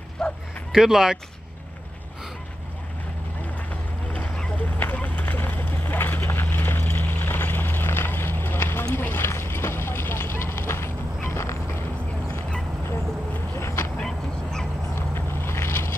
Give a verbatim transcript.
Good luck.